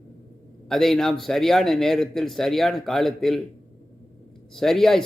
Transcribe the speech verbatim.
அதை நாம் சரியான நேரத்தில் சரியான காலத்தில் சரியாய்